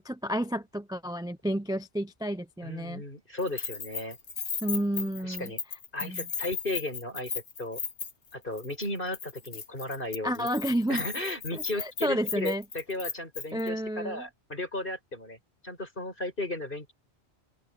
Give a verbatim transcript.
ちょっと挨拶とかはね、勉強していきたいですよね。うん、そうですよね。うーん。確かに、挨拶、最低限の挨拶と、あと、道に迷った時に困らないようあ、に、わかります。道を聞けそうるスですキルね。だけはちゃんとう勉強してかーん。ら、まあ旅行であってもね、ちゃんとその最低限の勉